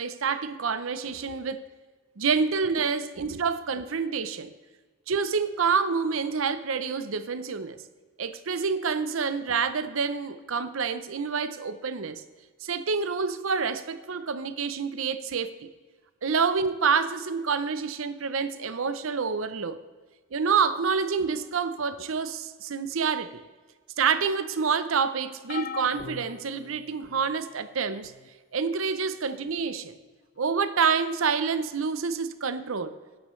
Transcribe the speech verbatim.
by starting conversation with gentleness instead of confrontation. Choosing calm moments help reduce defensiveness. Expressing concern rather than complaints invites openness. Setting rules for respectful communication creates safety. Allowing pauses in conversation prevents emotional overload. You know, acknowledging discomfort shows sincerity. Starting with small topics builds confidence, celebrating honest attempts encourages continuation. Over time, silence loses its control.